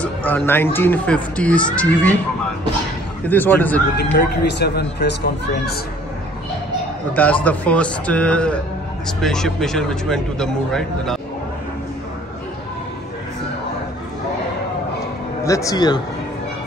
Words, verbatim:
Uh, nineteen fifties T V. This what is it? The Mercury seven press conference. That's the first uh, spaceship mission which went to the moon, right? Let's see. Uh,